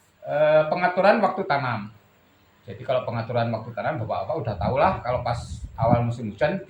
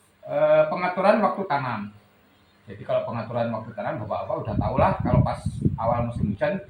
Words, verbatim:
eh, pengaturan waktu tanam. Jadi kalau pengaturan waktu tanam Bapak-bapak udah tahu lah, kalau pas awal musim hujan